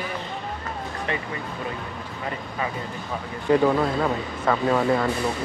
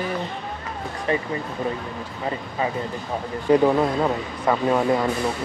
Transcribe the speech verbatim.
Excitement हो रही है। अरे आ गए देखो आ गए, ये दोनों है ना भाई सामने वाले आने लोग।